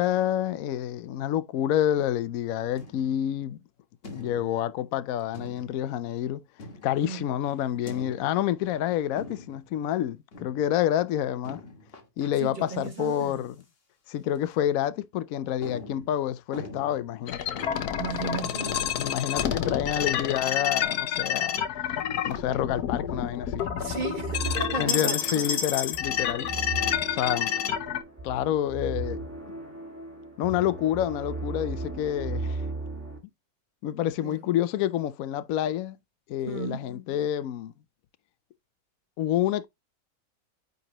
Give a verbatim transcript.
eh, una locura de la Lady Gaga aquí. Llegó a Copacabana y en Río Janeiro. Carísimo, ¿no? También ir. Ah, no, mentira, era de gratis, si no estoy mal. Creo que era gratis, además. Y le sí, iba a pasar por... Sí, creo que fue gratis, porque en realidad quien pagó eso fue el Estado, imagínate. Imagínate que traen a Lady Gaga, no sé, a, no sé, a Rock al Parque, una vaina así. Sí. ¿Entiendes? Sí, literal, literal. O sea, claro, eh... no, una locura, una locura. Dice que... Me pareció muy curioso que como fue en la playa, eh, mm. la gente... Um, hubo una